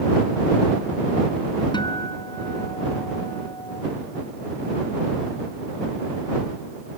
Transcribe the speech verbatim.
(no speech)